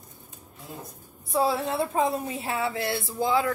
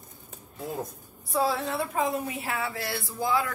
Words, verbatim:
So another problem we have is water